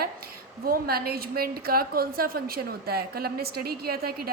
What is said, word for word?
वो मैनेजमेंट का कौन सा फंक्शन होता है। कल हमने स्टडी किया था कि